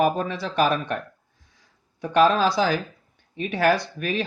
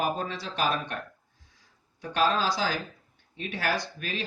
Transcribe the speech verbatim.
वापरण्याचं कारण काय? तर कारण असं आहे, इट हॅज व्हेरी